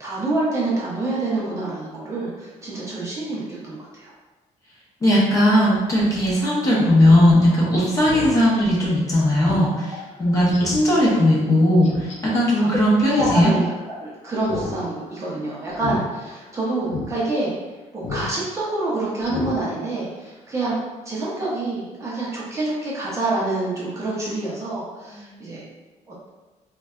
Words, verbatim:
단호할 때는 단호해야 되는구나라는 거를 진짜 절실히 느꼈던 것 같아요. 근데 약간 또 이렇게 사람들 보면 약간 웃살인 사람들이 좀 있잖아요. 뭔가 좀 친절해 보이고 약간 좀 그 그런 그게 편이세요? 약간 그런 웃상이거든요. 약간 저도 그러니까 이게 뭐 가식적으로 그렇게 하는 건 아닌데 그냥 제 성격이 '아 그냥 좋게, 좋게 가자.'라는 좀 그런 주의여서 이제 어